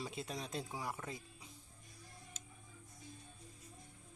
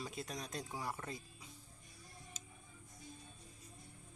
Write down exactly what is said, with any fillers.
makita natin kung accurate.